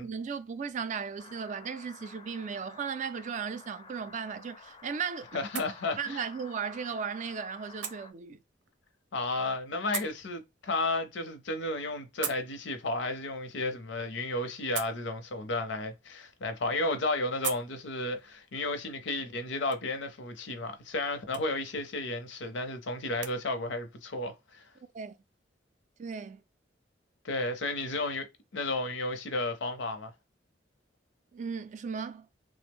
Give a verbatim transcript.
可能就不会想打游戏了吧？但是其实并没有，换了 Mac 之后，然后就想各种办法，就是哎，Mac 办法可以玩这个玩那个，然后就特别无语。啊，那 Mac 是它就是真正的用这台机器跑，还是用一些什么云游戏啊这种手段来来跑？因为我知道有那种就是云游戏，你可以连接到别人的服务器嘛，虽然可能会有一些些延迟，但是总体来说效果还是不错。对对，对，所以你是用游那种云游戏的方法吗？嗯，什么？